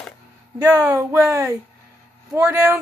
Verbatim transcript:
No way. Four down.